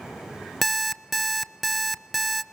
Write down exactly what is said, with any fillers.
(no speech)